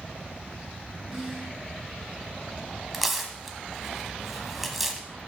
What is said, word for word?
(no speech)